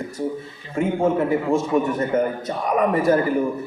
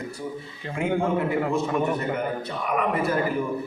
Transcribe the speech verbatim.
pre poll కంటే post poll చూసాక చాలా మెజారిటీలు